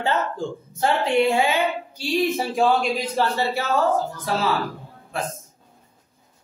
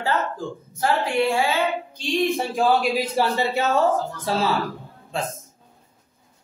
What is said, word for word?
दो। शर्त ये है कि संख्याओं के बीच का अंतर क्या हो, समान, बस।